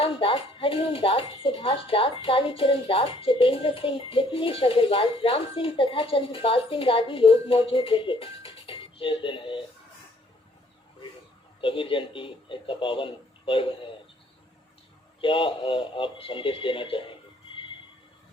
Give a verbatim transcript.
दास, हरिओम दास, सुभाष दास, कालीचरण दास, जितेंद्र सिंह, मिथिलेश अग्रवाल, राम सिंह तथा चंद्रपाल सिंह आदि लोग मौजूद रहे। शेष दिन है, कबीर जयंती एक का पावन पर्व है, क्या आप संदेश देना चाहेंगे?